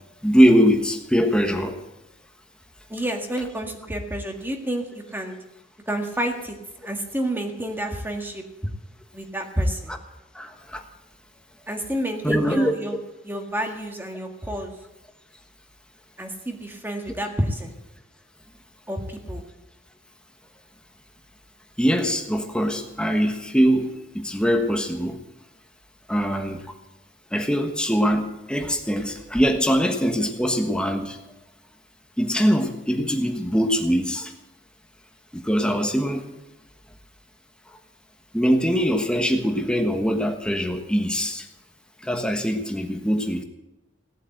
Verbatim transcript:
do away with peer pressure. Yes, when it comes to peer pressure, do you think you can you can fight it and still maintain that friendship with that person and still maintain your your your values and your cause and still be friends with that person or people? Yes, of course. I feel it's very possible, and I feel to an extent, yeah, to an extent, it's possible, and it's kind of a little bit both ways because I was even maintaining your friendship will depend on what that pressure is. That's why I say it may be both ways.